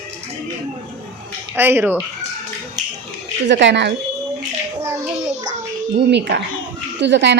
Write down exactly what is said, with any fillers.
अ hero तुझं काय नाव? भूमिका. भूमिका तुझं काय नाव?